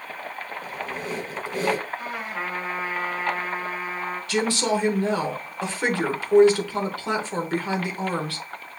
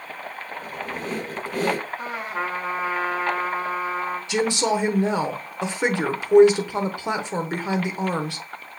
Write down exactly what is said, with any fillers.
Jim saw him now, a figure poised upon a platform behind the arms,